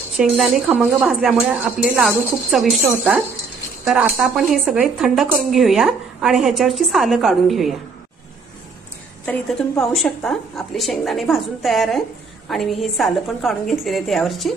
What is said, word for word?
शेंगदाणे खमंग भाजल्यामुळे आपले लाडू खूप चविष्ट होतात. तर आता आपण हे सगळे थंड करून घेऊया आणि ह्याच्यावरची सालं काढून घेऊया. तर इथे तुम्ही पाहू शकता आपले शेंगदाणे भाजून तयार आहेत आणि मी ही सालं पण काढून घेतलेली आहेत यावरची.